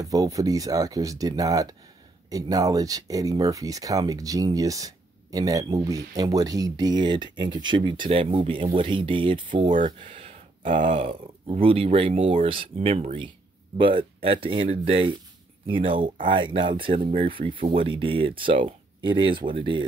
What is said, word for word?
vote for these Oscars did not acknowledge Eddie Murphy's comic genius in that movie and what he did and contribute to that movie and what he did for uh, Rudy Ray Moore's memory. But at the end of the day, you know, I acknowledge Eddie Murphy for what he did. So it is what it is.